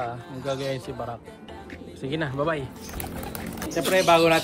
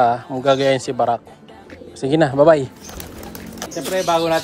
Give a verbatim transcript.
Ang gagayahin si Barak. Sige na, bye-bye. Siyempre, bago natin